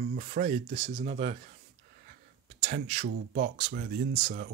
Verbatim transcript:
I'm afraid this is another potential box where the insert